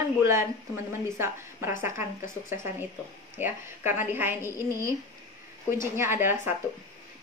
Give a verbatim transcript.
bulan teman-teman bisa merasakan kesuksesan itu ya. Karena di H N I ini kuncinya adalah satu,